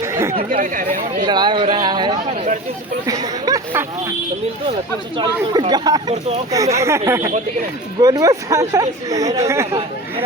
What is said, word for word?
लड़ाई हो रहा है। गोलू